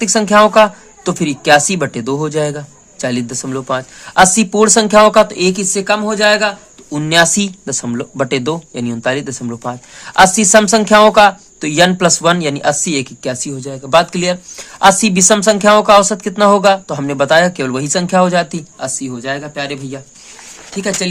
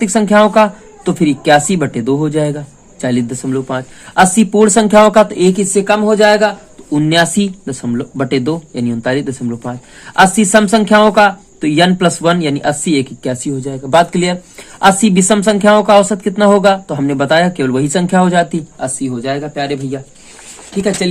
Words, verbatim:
संख्याओं का तो फिर इक्यासी बटे दो हो जाएगा, चालीस दशमलव पांच। अस्सी पूर्ण संख्याओं का तो एक इससे कम हो जाएगा, तो उन्यासी दशमलव बटे दो यानी उनतालीस दशमलव पांच। अस्सी सम संख्याओं का तो n प्लस वन यानी अस्सी एक इक्यासी हो जाएगा। बात क्लियर। अस्सी विषम संख्याओं का औसत कितना होगा, तो हमने बताया केवल वही संख्या हो जाती, अस्सी हो जाएगा प्यारे भैया। ठीक है, चलिए